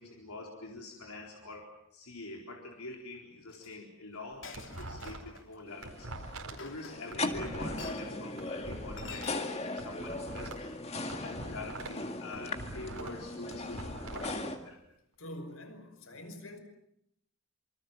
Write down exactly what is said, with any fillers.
was business, finance, or C A, but the real dream is the same: a long, peaceful sleep with no alarms. Students everywhere want to live from early morning to someone stressful, and currently uh, they want switching to modern. True, and science friends